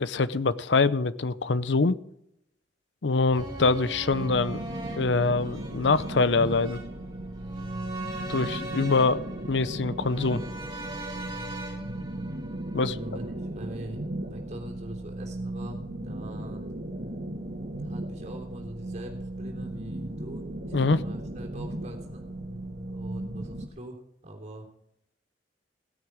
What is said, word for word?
es halt übertreiben mit dem Konsum und dadurch schon dann äh, Nachteile erleiden durch übermäßigen Konsum. Was? Weil ich bei McDonald's oder so essen war, da hatte ich auch immer so dieselben Probleme wie du. Ich habe Mhm. immer schnell Bauchschmerzen und muss aufs Klo, aber